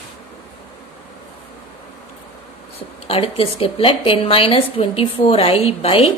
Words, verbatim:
அடுத்த ஸ்டெப்ல ten minus twenty-four i by